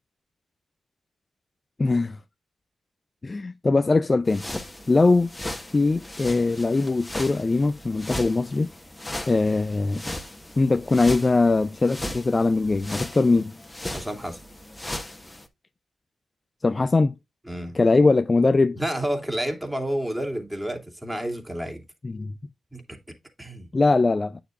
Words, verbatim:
طب أسألك سؤال تاني. لو في آه، لعيب وأسطورة قديمة في المنتخب المصري، آه، أنت تكون عايزها تشارك في كأس العالم الجاي، هتختار مين؟ حسام حسن. حسام حسن؟ مم. كلاعب ولا كمدرب؟ لا هو كلاعب طبعا، هو مدرب دلوقتي، بس انا عايزه كلاعب. مم. لا لا لا